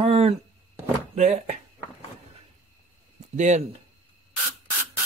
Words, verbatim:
turn that, then